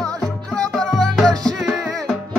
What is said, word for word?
(no speech)